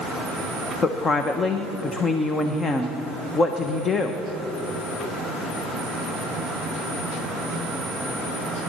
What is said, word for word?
But privately, between you and him, what did he do?